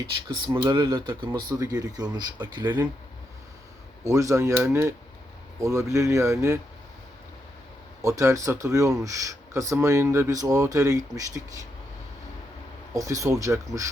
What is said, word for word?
iç kısımlarıyla takılması da gerekiyormuş akülerin. O yüzden yani olabilir yani otel satılıyormuş. Kasım ayında biz o otele gitmiştik. Ofis olacakmış